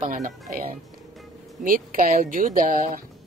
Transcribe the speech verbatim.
panganak. Ayan. Meet Kyle Judah.